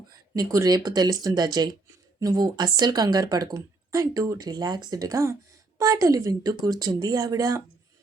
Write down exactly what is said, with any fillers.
నీకు రేపు తెలుస్తుంది అజయ్, నువ్వు అస్సలు కంగారు పడకు అంటూ రిలాక్స్డ్గా పాటలు వింటూ కూర్చుంది ఆవిడ.